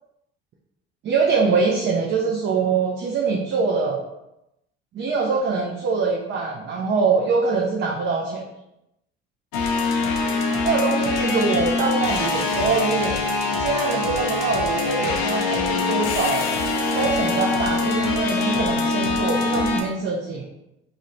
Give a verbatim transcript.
有点危险的，就是说，其实你做了，你有时候可能做了一半，然后有可能是拿不到钱。这个东西其实我到那里的时候，如果接案的多的话，我这个比他多少风险比较大，就是因为你可能先做，就像平面设计。